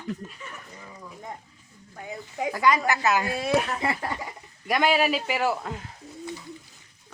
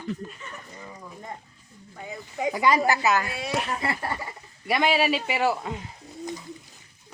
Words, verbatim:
Tagaanta ka. Gamay na ni pero.